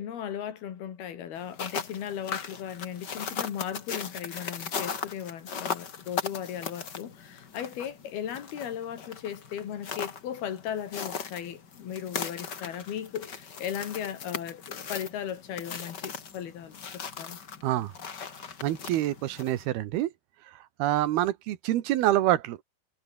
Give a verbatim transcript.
ఎన్నో అలవాట్లు ఉంటుంటాయి కదా! అంటే చిన్న అలవాట్లు కానియండి, చిన్న చిన్న మార్పులుంటాయి మనం చేసుకునే వాటి రోజువారీ అలవాట్లు. అయితే ఎలాంటి అలవాట్లు చేస్తే మనకి ఎక్కువ ఫలితాలనేవి వస్తాయి? మీరు వివరిస్తారా? మీకు ఎలాంటి ఆహ్, ఫలితాలొచ్చాయో మంచి ఫలితాలు చెప్తారా? ఆ! మంచి క్వెషన్ ఏసారండి. ఆహ్, మనకి చిన్న చిన్న అలవాట్లు